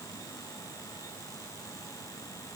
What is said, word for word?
(no speech)